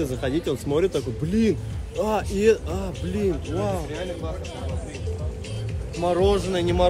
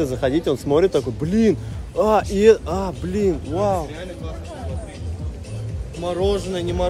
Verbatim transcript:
Заходите, он смотрит такой, блин, а, и, а, блин, вау. Мороженое, не мороженое.